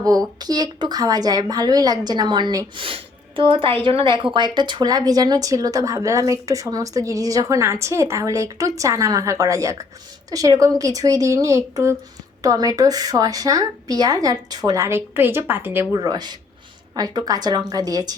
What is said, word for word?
কি একটু খাওয়া যায়, ভালোই লাগছে না মনে। তো তাই জন্য দেখো কয়েকটা ছোলা ভেজানো ছিল, তো ভাবলাম একটু সমস্ত জিনিস যখন আছে তাহলে একটু চানা মাখা করা যাক। তো সেরকম কিছুই দিইনি, একটু টমেটো, শসা, পেঁয়াজ আর ছোলা, আর একটু এই যে পাতিলেবুর রস আর একটু কাঁচা লঙ্কা দিয়েছি।